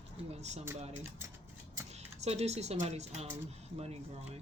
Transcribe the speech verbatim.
You want somebody. So I do see somebody's um money growing.